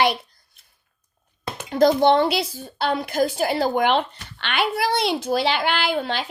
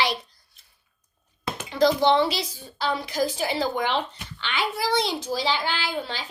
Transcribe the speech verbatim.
like the longest um, coaster in the world. I really enjoy that ride with my